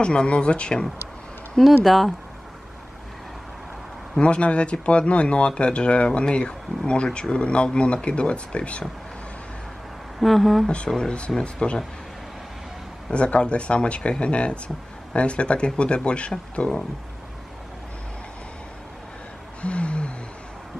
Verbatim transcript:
Можно, но зачем? Ну да. Можно взять и по одной, но опять же, вони їх можуть на одну накидуватися, та і все. Ага. А все, уже самец тоже за каждой самочкой гоняется. А если так их будет больше, то...